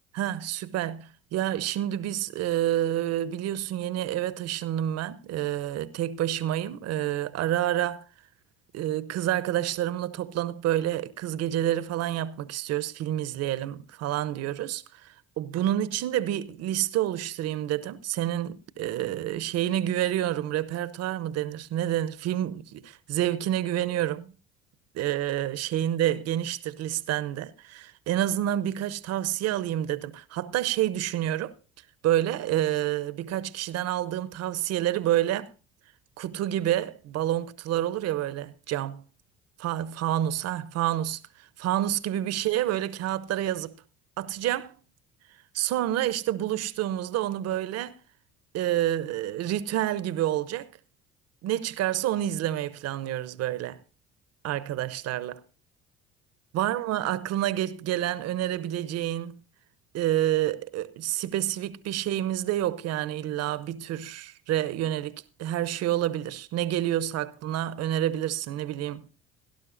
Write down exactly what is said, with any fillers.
Ha, süper. Ya şimdi biz e, biliyorsun yeni eve taşındım ben. E, tek başımayım. E, ara ara e, kız arkadaşlarımla toplanıp böyle kız geceleri falan yapmak istiyoruz. Film izleyelim falan diyoruz. O- Bunun için de bir liste oluşturayım dedim. Senin e, şeyine güveniyorum. Repertuar mı denir? Ne denir? Film zevkine güveniyorum. E, şeyinde geniştir listende. En azından birkaç tavsiye alayım dedim. Hatta şey düşünüyorum. Böyle e, birkaç kişiden aldığım tavsiyeleri böyle kutu gibi balon kutular olur ya böyle cam. Fa- fanus ha fanus. Fanus gibi bir şeye böyle kağıtlara yazıp atacağım. Sonra işte buluştuğumuzda onu böyle e, ritüel gibi olacak. Ne çıkarsa onu izlemeyi planlıyoruz böyle arkadaşlarla. Var mı aklına ge- gelen önerebileceğin e, spesifik bir şeyimiz de yok yani illa bir türe yönelik her şey olabilir. Ne geliyorsa aklına önerebilirsin ne bileyim.